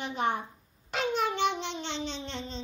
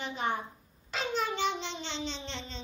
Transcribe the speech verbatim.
God.